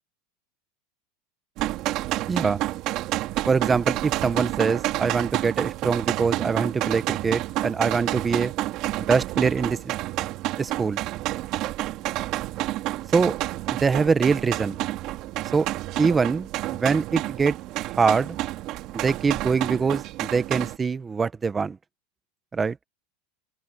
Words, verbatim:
Yeah. For example, if someone says, I want to get strong because I want to play cricket and I want to be a best player in this school. So they have a real reason. So even when it get hard, they keep going because they can see what they want, right?